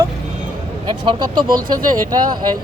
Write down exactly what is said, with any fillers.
সরকার তো বলছে যে এটা